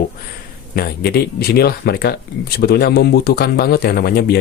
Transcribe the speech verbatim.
Nah, jadi disinilah mereka sebetulnya membutuhkan banget yang namanya biaya